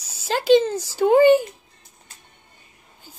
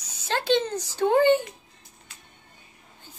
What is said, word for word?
second story? I